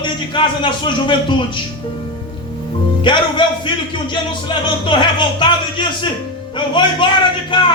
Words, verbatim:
dentro de casa na sua juventude. Quero ver o filho que um dia não se levantou revoltado e disse: eu vou embora de casa.